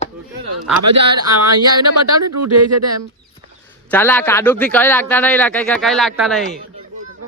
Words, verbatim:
આ બાજુ અહીંયા આવીને બતાવ ને તું ઢે છે તેમ ચાલ આ કાડુક થી કઈ લાગતા નહીં કઈ કઈ લાગતા નહીં